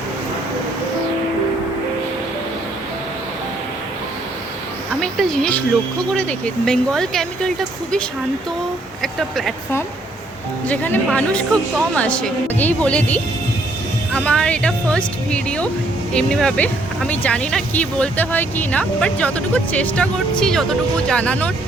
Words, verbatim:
আমি একটা জিনিস লক্ষ্য করে দেখি, বেঙ্গল কেমিক্যালটা খুবই শান্ত একটা প্ল্যাটফর্ম যেখানে মানুষ খুব কম আসে। আগেই বলে দিই, আমার এটা ফার্স্ট ভিডিও, এমনিভাবে আমি জানি না কি বলতে হয় কি না, বাট যতটুকু চেষ্টা করছি, যতটুকু জানানোর